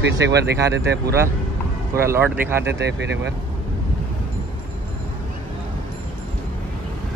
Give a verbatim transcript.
फिर से एक बार दिखा देते हैं, पूरा पूरा लॉट दिखा देते हैं फिर एक बार।